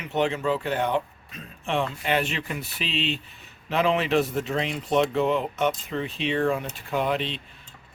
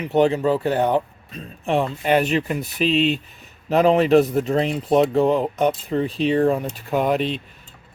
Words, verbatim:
plug and broke it out. Um, as you can see, not only does the drain plug go up through here on the Takati,